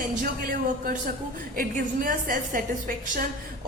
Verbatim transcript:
NGO के लिए work कर सकूं. It gives me a self satisfaction